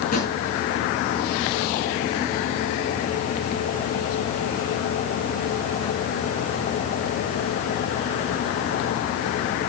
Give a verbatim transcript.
(no speech)